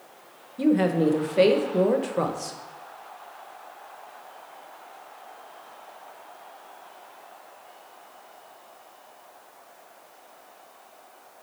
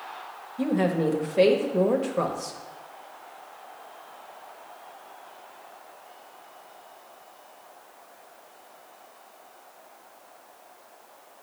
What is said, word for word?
You have neither faith nor trust.